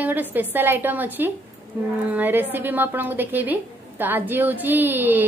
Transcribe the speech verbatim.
गोटे special item अच्छी recipe मु आपको देखैबी। तो आज हूँ